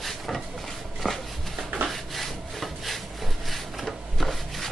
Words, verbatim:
(no speech)